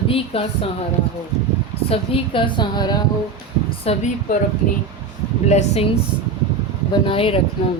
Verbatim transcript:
सभी का सहारा हो, सभी का सहारा हो, सभी पर अपनी ब्लेसिंग्स बनाए रखना।